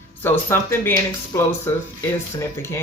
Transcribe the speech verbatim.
So something being explosive is significant.